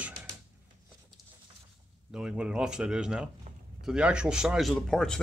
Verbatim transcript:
knowing what an offset is now, to the actual size of the parts